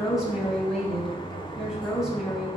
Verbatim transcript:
Rosemary waited. There's Rosemary.